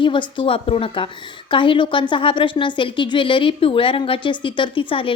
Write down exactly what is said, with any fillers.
ही वस्तू वापरू नका. काही लोकांचा हा प्रश्न असेल की ज्वेलरी पिवळ्या रंगाची असती तर ती चालेल